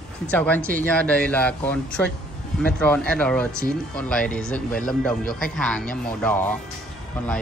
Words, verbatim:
Xin chào các anh chị nha, đây là con Trek Metron S R chín. Con này để dựng về Lâm Đồng cho khách hàng nha, màu đỏ. Con này